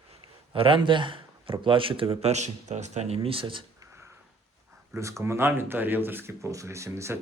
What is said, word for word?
оренди проплачуєте ви перший та останній місяць, плюс комунальні та ріелторські послуги сімдесят